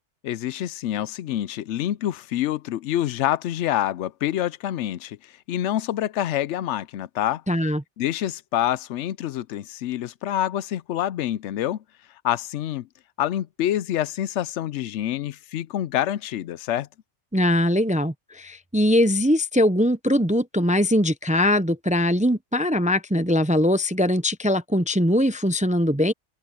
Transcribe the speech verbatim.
Existe sim, é o seguinte: limpe o filtro e os jatos de água periodicamente e não sobrecarregue a máquina, tá? Tá. Deixe espaço entre os utensílios para a água circular bem, entendeu? Assim, a limpeza e a sensação de higiene ficam garantidas, certo? Ah, legal. E existe algum produto mais indicado para limpar a máquina de lavar louça e garantir que ela continue funcionando bem?